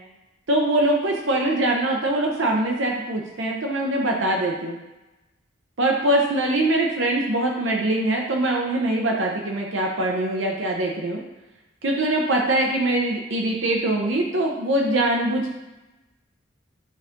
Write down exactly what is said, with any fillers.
तो वो लोग को स्पॉइलर जानना होता है, वो लोग सामने से आके पूछते हैं तो मैं उन्हें बता देती हूँ। पर पर्सनली मेरे फ्रेंड्स बहुत मेडलिंग हैं तो मैं उन्हें नहीं बताती कि मैं क्या पढ़ रही हूँ या क्या देख रही हूँ, क्योंकि उन्हें पता है कि मैं इरिटेट होंगी, तो वो जानबूझ